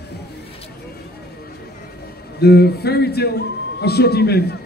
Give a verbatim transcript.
De Fairy Tale assortiment